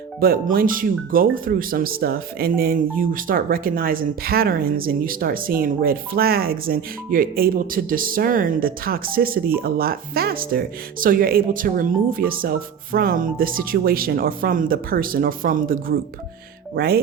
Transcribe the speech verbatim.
But once you go through some stuff and then you start recognizing patterns and you start seeing red flags and you're able to discern the toxicity a lot faster. So you're able to remove yourself from the situation or from the person or from the group, right?